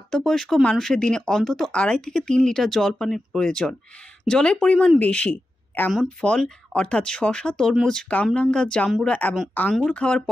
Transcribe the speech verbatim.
প্রাপ্তবয়স্ক মানুষের দিনে অন্তত আড়াই থেকে তিন লিটার জল পানের প্রয়োজন। জলের পরিমাণ বেশি এমন ফল অর্থাৎ শশা, তরমুজ, কামরাঙ্গা, জাম্বুরা এবং আঙ্গুর খাওয়ার